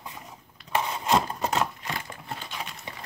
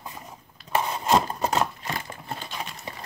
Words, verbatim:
(no speech)